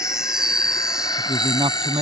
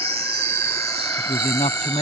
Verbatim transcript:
It was enough to make